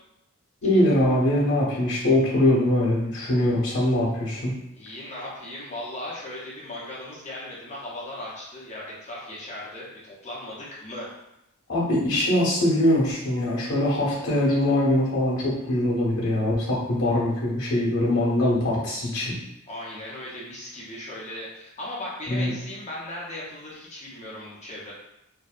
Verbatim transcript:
İyidir abi. Ne yapayım işte oturuyordum öyle. Düşünüyorum sen ne yapıyorsun? İyi, ne yapayım? Vallahi şöyle bir mangalımız gelmedi mi? Havalar açtı. Ya etraf yeşerdi. Bir toplanmadık mı? Abi işin aslı biliyor musun ya? Şöyle haftaya cuma günü falan çok güzel olabilir ya. Ufak bir barbekü şeyi böyle mangal partisi için. Aynen öyle, mis gibi şöyle. Ama bak, benim Hı. eksiğim, ben nerede yapılır hiç bilmiyorum bu çevre.